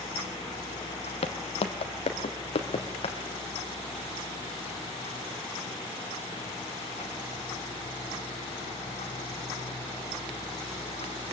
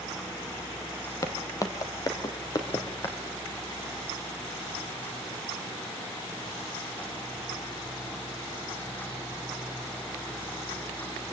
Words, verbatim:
(no speech)